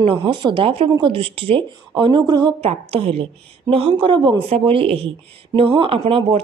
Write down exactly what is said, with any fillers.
ନହ ସଦାପ୍ରଭୁଙ୍କ ଦୃଷ୍ଟିରେ ଅନୁଗ୍ରହ ପ୍ରାପ୍ତ ହେଲେ। ନହଙ୍କର ବଂଶାବଳୀ ଏହି। ନହ ଆପଣା